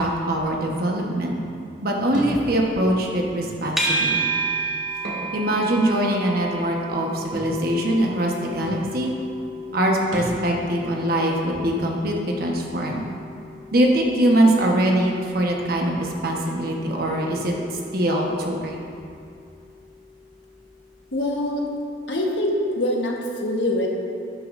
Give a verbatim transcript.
our development, but only if we approach it responsibly. Imagine joining a network of civilization across the galaxy. Our perspective on life would be completely transformed. Do you think humans are ready for that kind of responsibility, or is it still too early? Well, I think we're not fully ready.